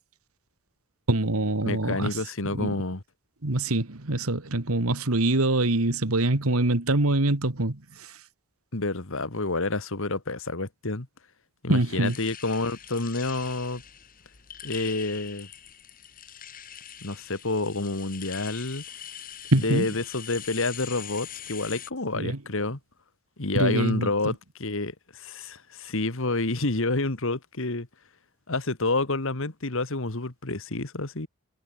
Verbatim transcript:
como Mecánico, as- sino como. así, eso, eran como más fluidos y se podían como inventar movimientos, po. ¿Verdad? Pues igual era súper O P esa cuestión. Ujú. Imagínate ir como a un torneo, eh, no sé, po, como mundial Ujú. de, de esos de peleas de robots, que igual hay como varias, Sí, creo. Y creo hay que hay un harto. robot que, s- sí, pues, y yo hay un robot que hace todo con la mente y lo hace como súper preciso, así.